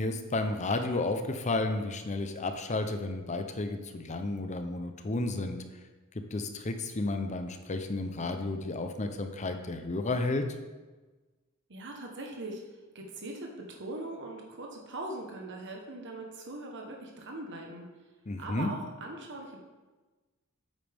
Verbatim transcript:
Mir ist beim Radio aufgefallen, wie schnell ich abschalte, wenn Beiträge zu lang oder monoton sind. Gibt es Tricks, wie man beim Sprechen im Radio die Aufmerksamkeit der Hörer hält? Ja, tatsächlich. Gezielte Betonung und kurze Pausen können da helfen, damit Zuhörer wirklich dranbleiben. Aber auch Mhm. anschauliche